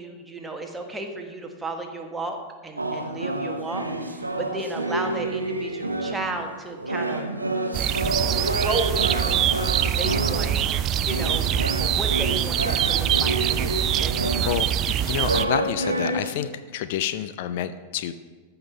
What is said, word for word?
you you know, it's okay for you to follow your walk and and live your walk, but then allow that individual child to kinda grow into who they want, you know, or what they want that to look like for them. That's what I Well, you know, I'm glad you said that. I think traditions are meant to